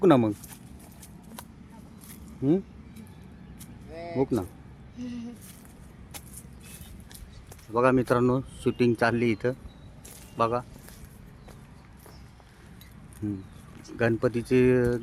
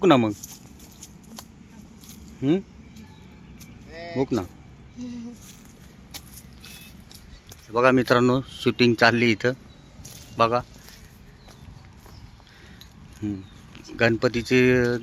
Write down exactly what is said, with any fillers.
ना मग हम्म बघ ना. बघा मित्रांनो शूटिंग चालली इथं बघा. गणपतीचे